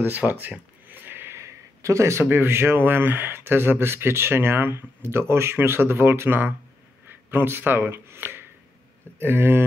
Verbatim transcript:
satysfakcję. Tutaj sobie wziąłem te zabezpieczenia do osiemset wolt na prąd stały. Yy,